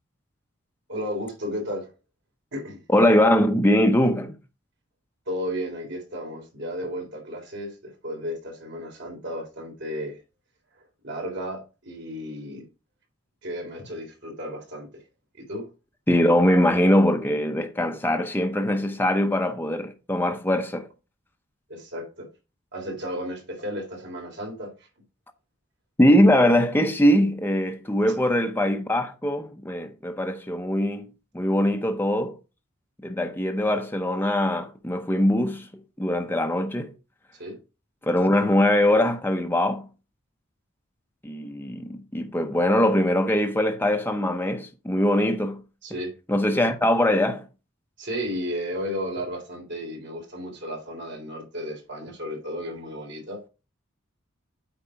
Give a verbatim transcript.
Hola Augusto, ¿qué tal? Hola Iván, bien, ¿y tú? Todo bien, aquí estamos, ya de vuelta a clases después de esta Semana Santa bastante larga y que me ha hecho disfrutar bastante. ¿Y tú? Sí, no me imagino porque descansar siempre es necesario para poder tomar fuerza. Exacto. ¿Has hecho algo en especial esta Semana Santa? Sí, la verdad es que sí, eh, estuve por el País Vasco, me, me pareció muy, muy bonito todo. Desde aquí, desde Barcelona, me fui en bus durante la noche, Sí. fueron unas nueve horas hasta Bilbao y, y pues bueno, lo primero que vi fue el Estadio San Mamés, muy bonito. Sí, No sé si has estado por allá. sí, y he oído hablar bastante y me gusta mucho la zona del norte de España, sobre todo, que es muy bonita.